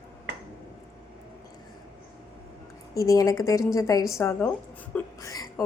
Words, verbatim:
இது எனக்கு தெரிஞ்ச தயிர் சாதம்.